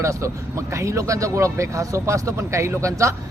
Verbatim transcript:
असतो। मग काही लोकांचा गोळा फेक हा सोपा असतो, पण काही लोकांचा